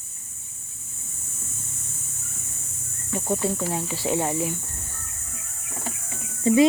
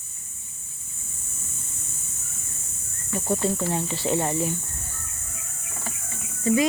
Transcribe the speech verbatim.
Lukutin ko na ito sa ilalim. Sabi,